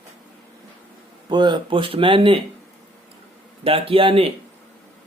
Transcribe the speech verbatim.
postman ने, डाकिया ने